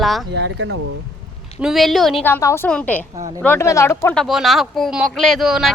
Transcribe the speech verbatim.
నువ్వు వెళ్ళు, నీకు అంత అవసరం ఉంటే రోడ్డు మీద అడుక్కుంటా పో, నాకు మొక్కలేదు.